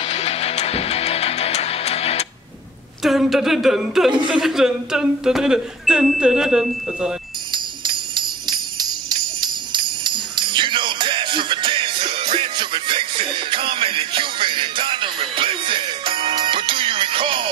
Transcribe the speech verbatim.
Dun, dun, dun, dun, dun, dun, dun, dun, dun, dun, dun, dun. That's all I You know Dasher and Dancer, Prancer and Vixen, Comet and Cupid and Donner and Blitzen. But do you recall